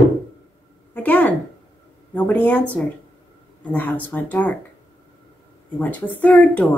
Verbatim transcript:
Again, nobody answered, and the house went dark. They went to a third door.